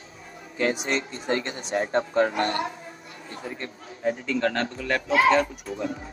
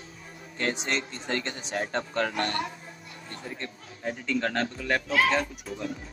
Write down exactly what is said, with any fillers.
कैसे किस तरीके से सेटअप करना है, किस तरीके एडिटिंग करना है। बिकॉज लैपटॉप क्या कुछ होगा ना।